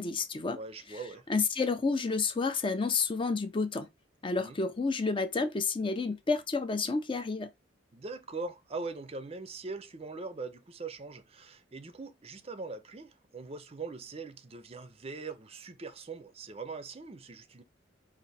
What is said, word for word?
dix, tu vois? Ouais, je vois, ouais. Un ciel rouge le soir, ça annonce souvent du beau temps, alors Mmh. que rouge le matin peut signaler une perturbation qui arrive. D'accord. Ah ouais, donc un même ciel suivant l'heure, bah, du coup, ça change. Et du coup, juste avant la pluie, on voit souvent le ciel qui devient vert ou super sombre. C'est vraiment un signe ou c'est juste une